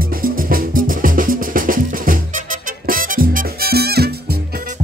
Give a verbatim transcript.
(no speech)